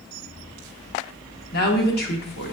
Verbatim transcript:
Now we have a treat for you.